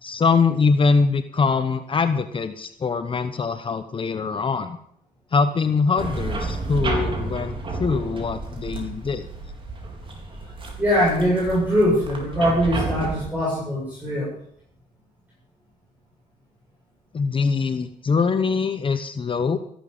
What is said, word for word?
Some even become advocates for mental health later on, helping others who went through what they did. Yeah, they become proof that recovery is not just possible, it's real. The journey is slow,